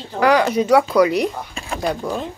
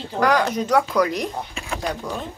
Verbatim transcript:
Un, je dois coller d'abord.